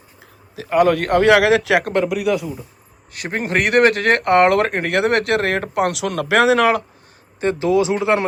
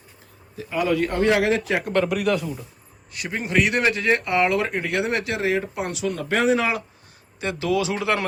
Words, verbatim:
ਤੇ ਆ ਲਓ ਜੀ, ਆ ਵੀ ਆ ਗਿਆ ਜੇ ਚੈੱਕ ਬਰਬਰੀ ਦਾ ਸੂਟ, ਸ਼ਿਪਿੰਗ ਫਰੀ ਦੇ ਵਿੱਚ ਜੇ, ਆਲ ਓਵਰ ਇੰਡੀਆ ਦੇ ਵਿੱਚ। ਰੇਟ ਪੰਜ ਸੌ ਨੱਬਿਆਂ ਦੇ ਨਾਲ, ਤੇ ਦੋ ਸੂਟ ਤੁਹਾਨੂੰ